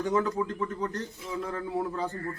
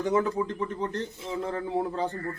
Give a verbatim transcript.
അതുകൊണ്ട് പൊട്ടി പൊട്ടി പൊട്ടി ഒന്ന് രണ്ട് മൂന്ന് പ്രാവശ്യം പൊട്ടി